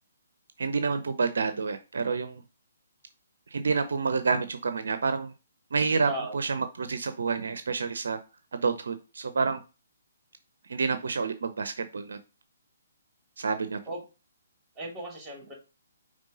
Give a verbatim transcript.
Hindi naman po baldado, eh, pero yung hindi na po magagamit yung kamay niya parang mahihirapan po Oo. siyang mag-proceed sa buhay niya especially sa adulthood. So, parang hindi na po siya ulit mag-basketball nun. Sabi niya po. Oh, ayun po kasi siyempre